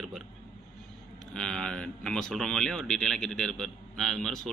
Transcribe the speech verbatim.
இருப்பார். நம்ம சொல்கிறோமோ இல்லையா, ஒரு டீட்டெயிலாக கேட்டுகிட்டே இருப்பார். நான் அது மாதிரி சொல்